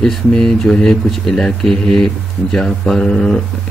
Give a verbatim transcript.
इसमें जो है कुछ इलाके हैं जहाँ पर